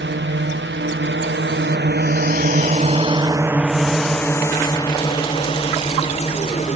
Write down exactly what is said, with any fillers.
(no speech)